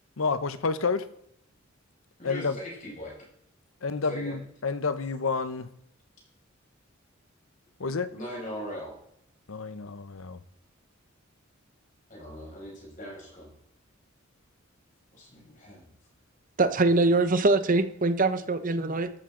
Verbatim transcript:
Mark, what's your postcode? N W, safety bike. N W, N W one. What is it? nine R L. nine R L. Hang on, I need to Gaviscon. What's the name of him? That's how you know you're over thirty, when Gaviscon at the end of the night.